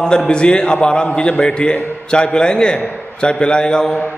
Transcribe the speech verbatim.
अंदर बिजी है, आप आराम कीजिए, बैठिए, चाय पिलाएंगे, चाय पिलाएगा वो।